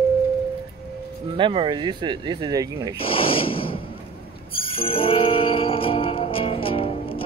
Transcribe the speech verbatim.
Remember, this is this is English.